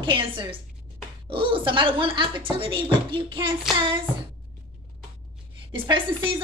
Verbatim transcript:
Cancers. Ooh, somebody want an opportunity with you, Cancers. This person sees